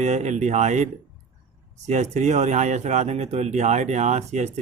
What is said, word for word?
aldehyde C H three और यहाँ H लगा देंगे तो एल्डिहाइड यहाँ सी एच थ्री